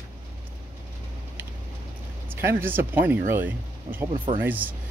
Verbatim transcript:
It's kind of disappointing, really. I was hoping for a nice